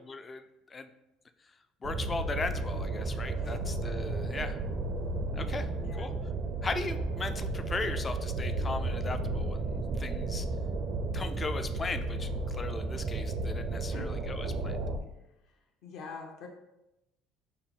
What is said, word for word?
Would it and works well that ends well, I guess, right? That's the yeah. Okay, cool. How do you mentally prepare yourself to stay calm and adaptable when things don't go as planned, which clearly in this case didn't necessarily go as planned? Yeah, for